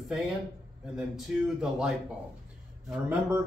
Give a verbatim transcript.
fan, and then two, the light bulb. Now remember,